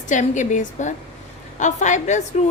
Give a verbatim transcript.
Stem के base पर। अब फाइब्रस रूट